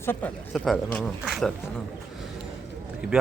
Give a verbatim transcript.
Sapele. Sapele, no, no, serpe, no.